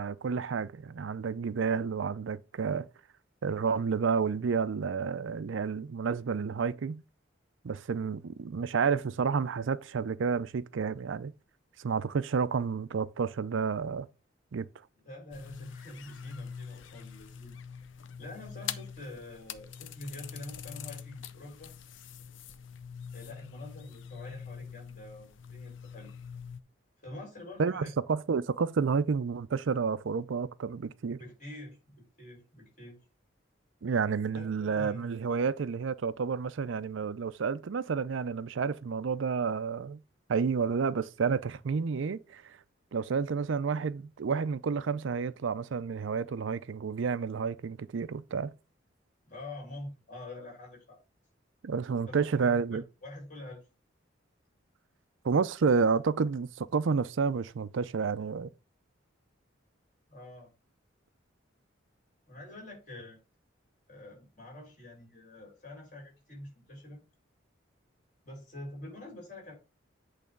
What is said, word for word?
كل حاجة، يعني عندك جبال وعندك آه، الرمل بقى والبيئة ال- اللي هي المناسبة للهايكنج. بس م- مش عارف بصراحة، ما حسبتش قبل كده مشيت كام يعني. بس ما اعتقدش رقم تلتاشر ده جبته. لا لا يا باشا، مشينا مشينا قصاد لذيذ. لا انا بصراحه شفت شفت فيديوهات كده ناس بتعمل هايكنج في اوروبا. لا المناظر الطبيعيه حواليك جامده والدنيا مختلفه. في مصر برضو دايما بقى ثقافة ثقافة الهايكنج منتشرة في أوروبا أكتر بكتير. بكتير بكتير بكتير. يعني من برضو ال... من الهوايات اللي هي تعتبر مثلا، يعني ما- لو سألت مثلا، يعني أنا مش عارف الموضوع ده حقيقي ولا لا، بس أنا تخميني إيه. لو سألت مثلا واحد واحد من كل خمسة هيطلع مثلا من هواياته الهايكنج وبيعمل هايكنج كتير وبتاع. اه ممكن اه لا لا عندك حق. بس اتفق منتشرة واحد يعني. كل واحد كل ألف. في مصر أعتقد الثقافة نفسها مش منتشرة يعني. اه انا عايز اقول لك آه، آه، معرفش يعني آه، فعلا في حاجات كتير مش منتشره. بس آه، طب بالمناسبه اسالك